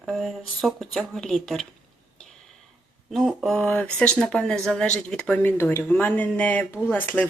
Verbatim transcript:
соку цього літр. Ну, все ж, напевне, залежить від помідорів. У мене не була слив